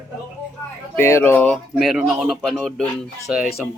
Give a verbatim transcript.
Pero meron ako napanood dun sa isang